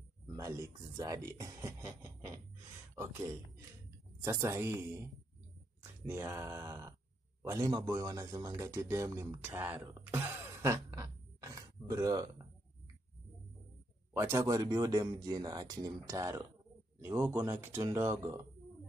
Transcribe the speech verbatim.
Malik Zadi. Okay. Sasa hii ni ya wale maboy wanasema ngati dem ni mtaro. Bro. Wacha kuharibia dem jina ati ni mtaro. Ni wewe uko na kitu ndogo.